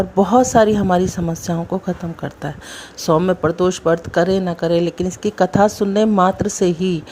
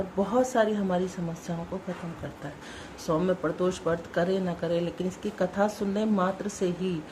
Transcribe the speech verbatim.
बहुत सारी हमारी समस्याओं को ख़त्म करता है। सौम्य प्रदोष व्रत करे न करे, लेकिन इसकी कथा सुनने मात्र से ही